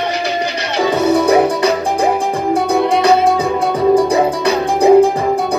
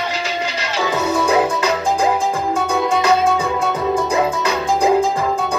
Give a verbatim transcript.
(no speech)